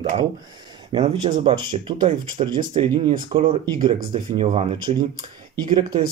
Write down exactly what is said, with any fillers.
dał. Mianowicie zobaczcie, tutaj w czterdziestej linii jest kolor Y zdefiniowany, czyli Y to jest